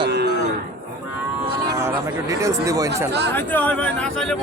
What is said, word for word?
আর আমরা একটু ডিটেলস দেবো ইনশাল্লাহ।